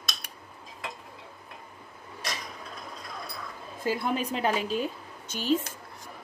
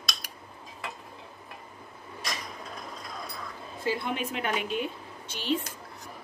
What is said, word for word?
फिर हम इसमें डालेंगे चीज़।